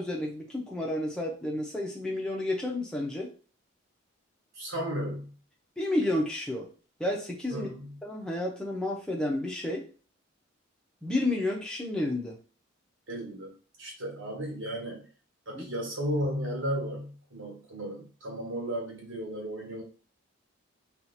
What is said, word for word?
üzerindeki bütün kumarhane sahiplerinin sayısı bir milyonu geçer mi sence? Sanmıyorum. bir milyon kişi o. Yani sekiz milyonun hayatını mahveden bir şey bir milyon kişinin elinde. Elinde. İşte abi yani tabii yasal olan yerler var kumar, kumarın. Tamam oralarda gidiyorlar, oynuyor.